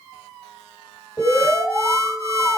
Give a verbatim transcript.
(no speech)